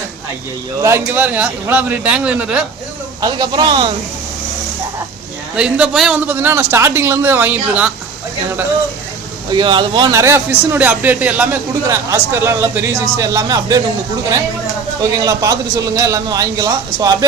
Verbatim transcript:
ஐயோ இங்க பாருங்க இவ்வளவு பெரிய டேங்க் கிளீனர். அதுக்கப்புறம் இந்த பையன் வந்து பார்த்தீங்கன்னா நான் ஸ்டார்டிங்ல இருந்து வாங்கிட்டு இருக்கான் என்கிட்ட. ஓகே, அது போக நிறையா ஃபிஷ்ஷினுடைய அப்டேட் எல்லாமே கொடுக்குறேன். ஆஸ்கர்லாம் நல்லா பெரிய ஃபிஷ் எல்லாமே அப்டேட் உங்களுக்கு கொடுக்குறேன். ஓகேங்களா, பார்த்துட்டு சொல்லுங்கள், எல்லாமே வாங்கிக்கலாம். So update